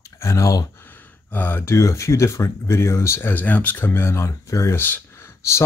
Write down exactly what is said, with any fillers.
and I'll uh, do a few different videos as amps come in on various